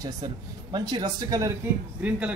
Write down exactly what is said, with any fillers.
చేస్తారు. మంచి rust colour కి గ్రీన్ కలర్